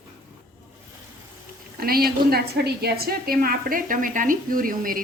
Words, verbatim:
અને અહીંયા ગુંદા છડી ગયા છે, તેમાં આપણે ટમેટાની પ્યુરી ઉમેરી